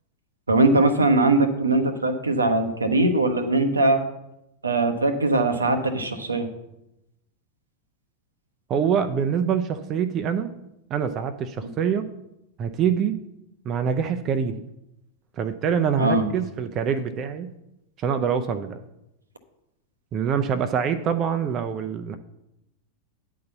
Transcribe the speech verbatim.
طب انت مثلا عندك ان انت تركز على الكارير ولا ان انت آه، تركز على سعادتك الشخصية؟ هو بالنسبة لشخصيتي أنا أنا سعادتي الشخصية هتيجي مع نجاحي في كاريري، فبالتالي إن أنا اه. هركز في الكارير بتاعي عشان أقدر أوصل لده، لأن أنا مش هبقى سعيد طبعا لو ال...